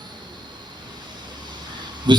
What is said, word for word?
We